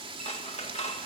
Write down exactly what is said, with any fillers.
(no speech)